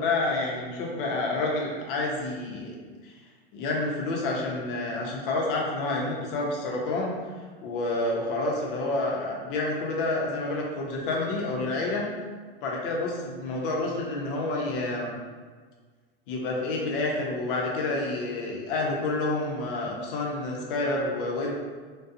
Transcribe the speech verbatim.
بقى يعني بشوف بقى راجل عايز ي- يعمل فلوس عشان عشان خلاص عارف ان هو هيموت بسبب السرطان، و- وخلاص اللي هو بيعمل كل ده زي ما بيقول لك فور ذا فاميلي او للعيله. وبعد كده بص الموضوع وصل ان هو ي- يبقى في ايه في الاخر، وبعد كده ي- اهله كلهم آه، اغصان سكايلر وويب